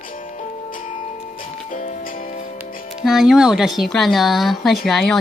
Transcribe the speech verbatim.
那因为我的习惯呢，会喜欢用